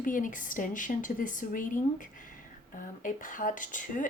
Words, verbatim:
be an extension to this reading, um, a part two